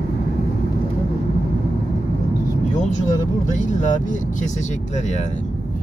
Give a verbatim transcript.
Yolcuları burada illa bir kesecekler yani.